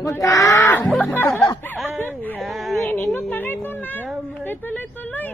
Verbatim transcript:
Magka! Ninok na kayo na. Tuloy-tuloy.